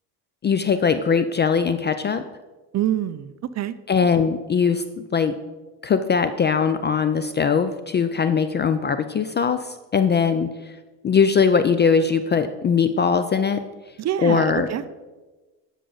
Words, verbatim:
You take, like, grape jelly and ketchup Mm, okay. and you s like, cook that down on the stove to kinda make your own barbecue sauce, and then usually what you do is you put meatballs in it Yeah, okay. or